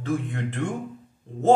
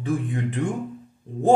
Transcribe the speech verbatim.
Do you do? What?